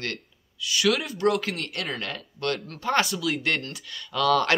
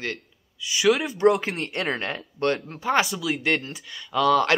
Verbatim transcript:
that should have broken the internet, but possibly didn't. Uh, I